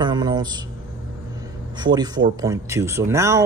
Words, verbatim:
terminals, forty-four point two. So now